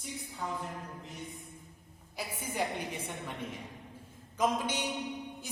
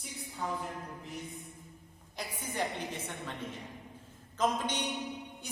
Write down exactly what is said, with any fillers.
Six thousand rupees axis application money है। Company